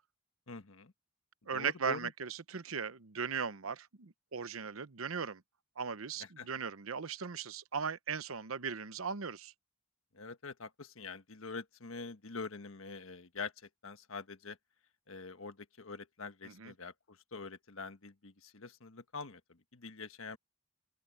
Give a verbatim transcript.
Hı hı. Örnek Doğru, doğru. vermek gerekirse Türkiye, "Dönüyorum" var, orijinali "Dönüyorum" ama biz "Dönüyorum" diye alıştırmışız ama en sonunda birbirimizi anlıyoruz. Evet, evet, haklısın. Yani, dil öğretimi, dil öğrenimi, eee, gerçekten sadece, eee, oradaki öğretilen Hı hı. resmi veya kursta öğretilen dil bilgisiyle sınırlı kalmıyor tabii ki. Dil yaşayan